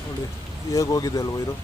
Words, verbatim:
ನೋಡಿ ಹೇಗೆ ಹೋಗಿದೆ ಅಲ್ವ ಇದು.